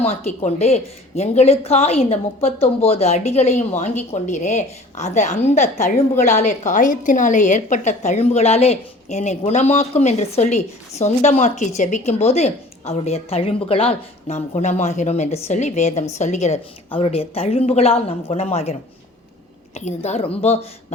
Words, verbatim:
மாக்கி கொண்டு எங்களுக்காக இந்த முப்பத்தொம்போது அடிகளையும் வாங்கி கொண்டீரே, அதை அந்த தழும்புகளாலே, காயத்தினாலே ஏற்பட்ட தழும்புகளாலே என்னை குணமாக்கும் என்று சொல்லி சொந்தமாக்கி ஜெபிக்கும்போது அவருடைய தழும்புகளால் நாம் குணமாகிறோம் என்று சொல்லி வேதம் சொல்லுகிறது. அவருடைய தழும்புகளால் நாம் குணமாகிறோம். இதுதான் ரொம்ப